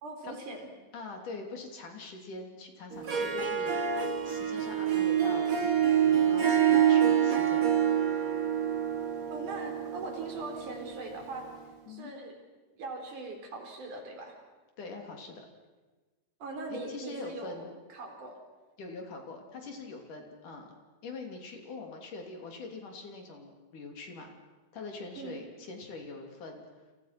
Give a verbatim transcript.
哦，浮潜。啊，对，不是长时间去长长时间，就是时间上安排得到，嗯，好几天去一次这样。哦，那哦，我听说潜水的话嗯，是要去考试的，对吧？对，要考试的。哦，那诶，其实你你是也有分，有考过？有有考过，它其实有分，呃，因为你去，问我们去的地，我去的地方是那种旅游区嘛，它的泉水嗯潜水有分，